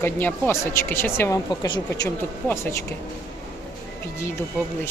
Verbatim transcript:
Дня пасочки. Зараз я вам покажу, по чому тут пасочки. Підійду поближче.